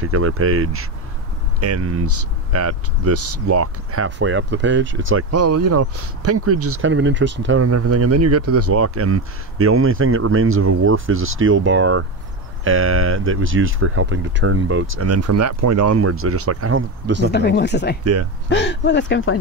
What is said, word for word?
particular page ends at this lock halfway up the page. It's like, well, you know, Penkridge is kind of an interesting town and everything, and then you get to this lock, and the only thing that remains of a wharf is a steel bar and that was used for helping to turn boats, and then from that point onwards they're just like, I don't, there's nothing, nothing more to say. Yeah. Well, that's kind of fun.